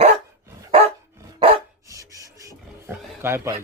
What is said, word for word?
काय पाहिजे